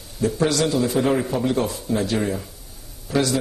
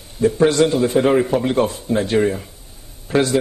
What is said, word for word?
The President of the Federal Republic of Nigeria, President